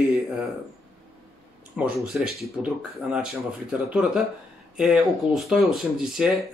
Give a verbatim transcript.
и може да го срещи по друг начин в литературата, е около сто и осемдесет